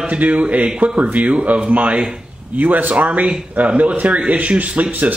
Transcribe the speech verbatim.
To do a quick review of my U S Army uh, military issue sleep system.